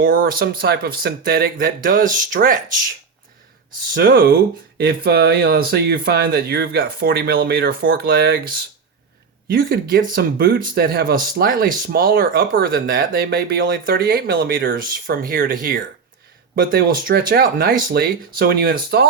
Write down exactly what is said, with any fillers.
or some type of synthetic that does stretch. So if uh, you know, say you find that you've got forty millimeter fork legs, you could get some boots that have a slightly smaller upper than that. They may be only thirty-eight millimeters from here to here, but they will stretch out nicely. So when you install